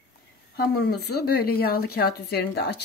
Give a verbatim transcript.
Hamurumuzu böyle yağlı kağıt üzerinde açalım.